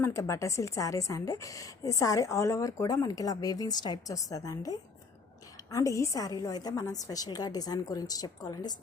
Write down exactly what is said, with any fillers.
మనకి butter silk saris అండి. ఈ శారీ ఆల్ ఓవర్ కూడా మనకి ఇలా వేవింగ్స్ టైప్స్ వస్తుందండి. అండ్ ఈ శారీలో అయితే మనం స్పెషల్గా డిజైన్ గురించి చెప్పుకోవాలండి.